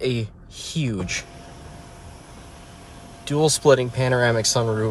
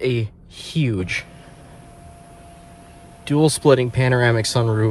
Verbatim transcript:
a huge dual splitting panoramic sunroof.